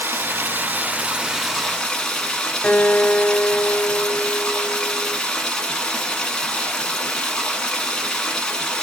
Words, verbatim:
(no speech)